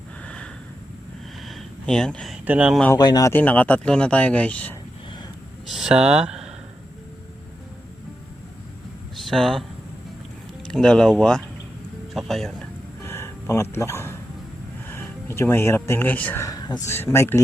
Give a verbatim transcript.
Ayan, ito na lang nahukay natin. Nakatatlo na tayo guys. Sa Sa dalawa, saka yun pangatlo. Medyo mahirap din guys. Mic